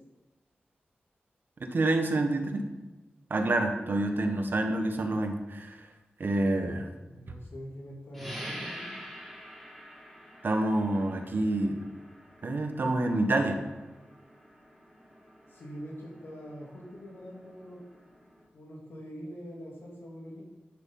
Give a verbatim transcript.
Este es el año setenta y tres. Ah, claro, todavía ustedes no saben lo que son los años. Eh, No sé de qué me estás hablando. Estamos aquí, eh, estamos en Italia. Sí, de hecho estaba justo preparando unos tallarines a la salsa boloñesa.